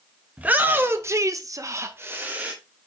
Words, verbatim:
Oh, Jesus.